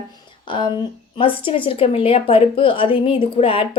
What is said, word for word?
மசிச்சு வச்சுருக்கோம் இல்லையா பருப்பு, அதையுமே இது கூட ஆட்